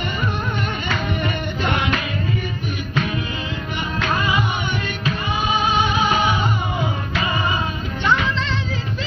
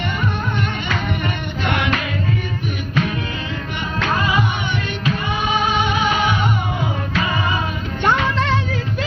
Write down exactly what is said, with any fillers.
(no speech)